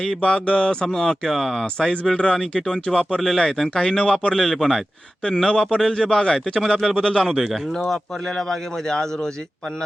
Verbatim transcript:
ही बाग सम size builder आणि कीटोनचे वापरलेले आहेत आणि काही न वापरलेले पण आहेत. तर न वापरलेले जे बाग आहेत त्याच्यामध्ये आपल्याला बदल जाणवतोय का? न वापरलेल्या बागेमध्ये आज रोजी पन्नास